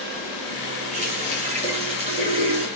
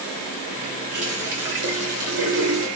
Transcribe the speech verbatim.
(no speech)